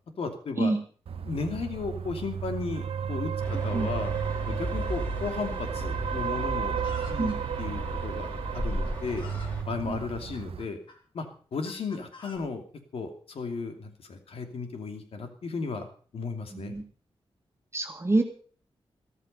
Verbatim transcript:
あとは例えば、ええ。寝返りをこう頻繁にこう打つ方は、こう逆にこう高反発のものもいいっていうことがあるので場合もあるらしいので、ま、ご自身に合ったものを結構そういうなんてんすかね、変えてみてもいいかなっていう風には思いますね。うん。そういう